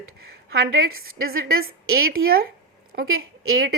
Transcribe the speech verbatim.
hundreds digit is eight here. Okay, eight